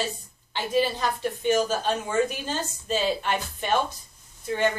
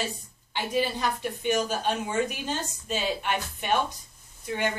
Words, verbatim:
I didn't have to feel the unworthiness that I felt through every